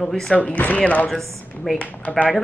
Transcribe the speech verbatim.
It'll be so easy, and I'll just make a bag of